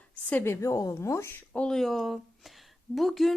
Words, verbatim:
sebebi olmuş oluyor. Bugün